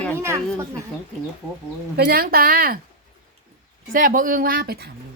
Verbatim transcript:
นี่น้ำคนน่ะเป็นยังตาแซ่บบ่อึ้งว่าไปถาม